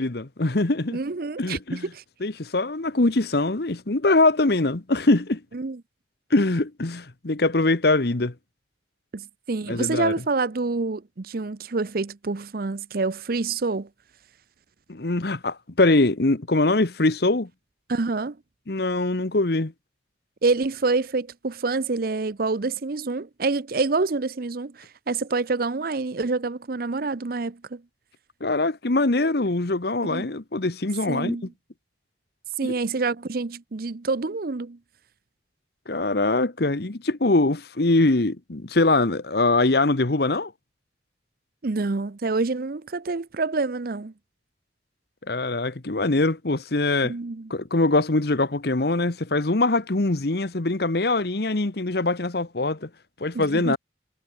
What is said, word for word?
vida. Uhum. Ixi, só na curtição. Ixi, não tá errado também, não. Hum. Tem que aproveitar a vida. Sim. Mas é Você da já ouviu hora. falar do, de um que foi feito por fãs, que é o Free Soul? Hum, ah, peraí, hum, como é o nome? Free Soul? Aham. Não, nunca ouvi. Ele foi feito por fãs, ele é igual o The Sims um. É, é igualzinho o The Sims um. Aí você pode jogar online. Eu jogava com meu namorado uma época. Caraca, que maneiro jogar Sim. online. Pô, The Sims Sim. online. Sim, aí você joga com gente de todo mundo. Caraca, e tipo, e sei lá, a I A não derruba, não? Não, até hoje nunca teve problema, não. Caraca, que maneiro. Pô, você é. Hum. co- Como eu gosto muito de jogar Pokémon, né? Você faz uma hack runzinha, você brinca meia horinha, a Nintendo já bate na sua porta. Pode fazer nada.